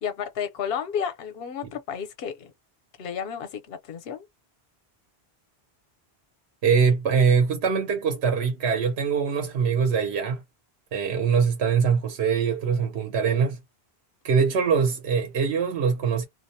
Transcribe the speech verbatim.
Y aparte de Colombia, ¿algún otro país que, que le llame así la atención? Eh, pa- eh, justamente Costa Rica, yo tengo unos amigos de allá, eh, unos están en San José y otros en Punta Arenas, que de hecho los, eh, ellos los conocí